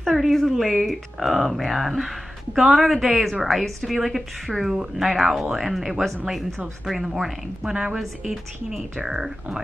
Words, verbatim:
thirty's late. Oh man. Gone are the days where I used to be like a true night owl and it wasn't late until three in the morning when I was a teenager. Oh my